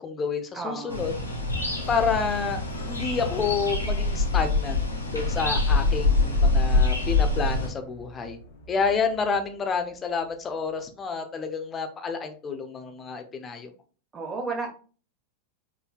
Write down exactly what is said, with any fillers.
kong gawin sa Oo. susunod para hindi ako maging stagnant dun sa aking mga pinaplano sa buhay. Kaya 'yan, maraming maraming salamat sa oras mo, ah, talagang napakalaking tulong ng mga ipinayo mo. Oo, wala